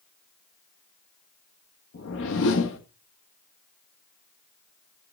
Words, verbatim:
(no speech)